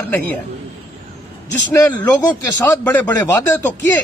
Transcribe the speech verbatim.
नहीं है, जिसने लोगों के साथ बड़े बड़े वादे तो किए